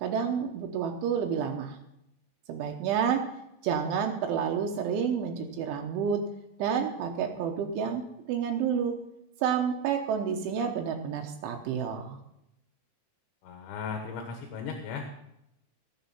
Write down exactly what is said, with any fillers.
kadang butuh waktu lebih lama. Sebaiknya jangan terlalu sering mencuci rambut dan pakai produk yang ringan dulu sampai kondisinya benar-benar stabil. Wah, terima kasih banyak ya.